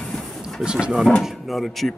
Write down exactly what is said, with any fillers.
This is not a, not a cheap